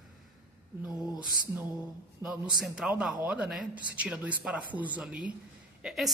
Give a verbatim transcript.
no, no, no central da roda, né? Você tira dois parafusos ali. É, é